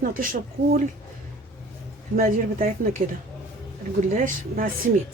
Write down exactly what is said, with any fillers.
تشرب كل المقادير بتاعتنا كده، الجلاش مع السميد.